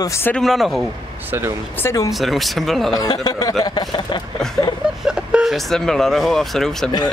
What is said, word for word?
V sedm na nohou. Sedm. V sedm. V sedm už jsem byl na nohou, to je pravda. Šest jsem byl na nohou a v sedm jsem byl